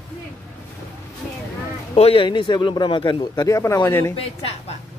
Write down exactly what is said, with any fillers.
Oh ya, ini saya belum pernah makan, Bu. Tadi apa namanya nih? Becak, Pak.